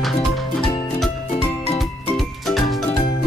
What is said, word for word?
(no speech)